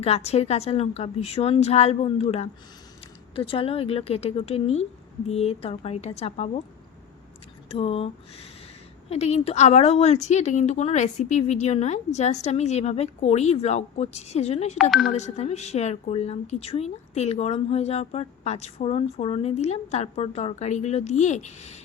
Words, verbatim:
গাছের কাঁচা লঙ্কা, ভীষণ ঝাল বন্ধুরা। তো চলো এগুলো কেটে কেটে নিই, দিয়ে তরকারিটা চাপাবো। তো এটা কিন্তু আবারও বলছি, এটা কিন্তু কোনো রেসিপি ভিডিও নয়, জাস্ট আমি যেভাবে করি ব্লগ করছি সেজন্য সেটা তোমাদের সাথে আমি শেয়ার করলাম, কিছুই না। তেল গরম হয়ে যাওয়ার পর পাঁচ ফোড়ন ফোড়নে দিলাম, তারপর তরকারিগুলো দিয়ে